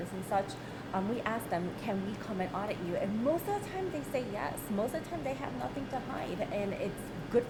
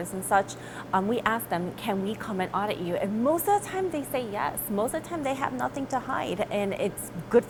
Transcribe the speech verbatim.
and such, um, we ask them, can we come and audit you? And most of the time they say yes. Most of the time they have nothing to hide, and it's good